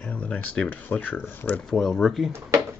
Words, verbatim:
And the nice David Fletcher red foil rookie.